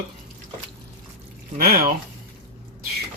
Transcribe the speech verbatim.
Now,